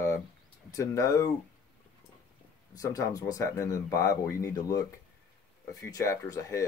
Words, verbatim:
uh, to know sometimes what's happening in the Bible, you need to look a few chapters ahead.